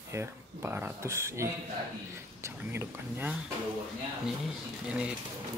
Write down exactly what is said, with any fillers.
ya, empat ratus i cara menghidupkannya. Ini ini